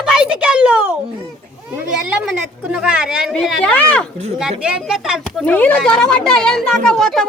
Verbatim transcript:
బయటికి వెళ్ళు. నువ్వు వెళ్ళమ్మని ఎత్తుకున్నావా? నేను జ్వరపడ్డా ఏం దాకా పోతావు.